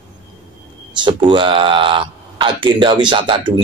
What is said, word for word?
sebuah agenda wisata dunia